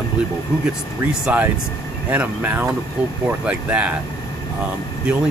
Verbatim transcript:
Unbelievable. Who gets three sides and a mound of pulled pork like that? Um, the only